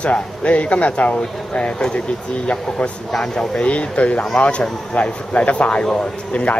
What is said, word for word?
Sir， 你今日就誒、呃、對住傑志入局個時間就比對南灣嗰場嚟嚟得快喎，點解？